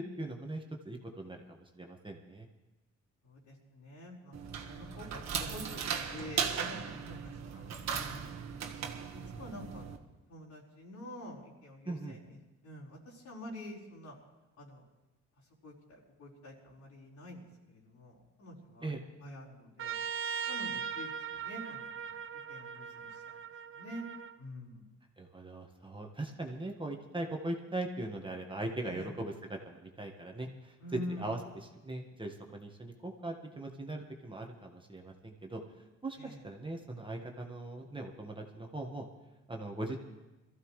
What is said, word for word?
っていうのもね、一ついいことになるかもしれませんね。そうですね。まあ、そうなんか友達の意見を優先に、うん、私あまりそんなあのあそこ行きたい、ここ行きたいってあんまりないんですけれども、彼女はいっぱいあるので、彼女ついついね、この意見を優先しちゃうんですよね。うん。なるほど、そう、確かにね、こう行きたい、ここ行きたいっていうのであれば、相手が喜ぶ姿も見たいからね、うついつい合わせん。てしね、じゃあそこに一緒に行こうかっていう気持ちになる時もあるかもしれませんけど、もしかしたらええ。ね、その相方のね、お友達の方も、あの、ごじ